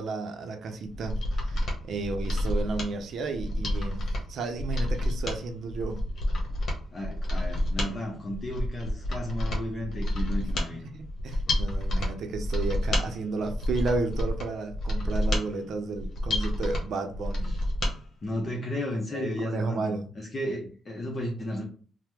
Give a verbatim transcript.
la, a la casita. Eh, hoy estuve en la universidad y, y ¿sabes? Imagínate qué estoy haciendo yo. A ver, a ver, la verdad, contigo que es casi más muy diferente que no está bien. No, imagínate que estoy acá haciendo la fila virtual para comprar las boletas del concierto de Bad Bunny. No te creo, en serio. Ya conejo malo. Es que eso puede llenarse